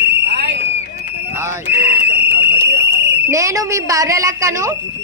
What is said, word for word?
నేను మీ బర్రెలక్కను